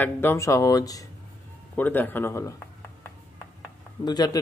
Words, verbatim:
একদম সহজ করে দেখানো হলো। দু চারটে